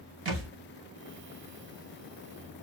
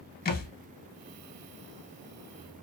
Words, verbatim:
(no speech)